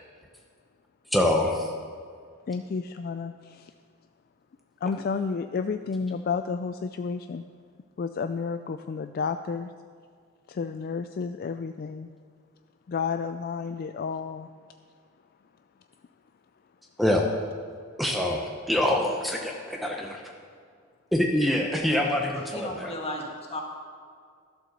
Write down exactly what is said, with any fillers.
So. Thank you, Shauna. I'm telling you, everything about the whole situation was a miracle, from the doctors to the nurses, everything. God aligned it all. Yeah. So, yo, hold on a second. I gotta go. yeah, yeah, I'm about to go tell him.